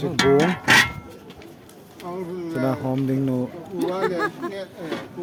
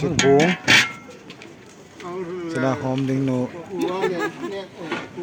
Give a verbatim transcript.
Yung buong sila home ding no